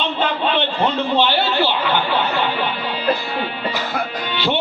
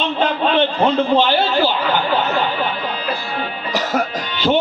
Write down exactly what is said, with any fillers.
ભૂંડ આવ્યો છો